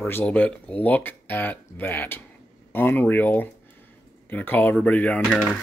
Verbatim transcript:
a little bit. Look at that. Unreal. Gonna call everybody down here.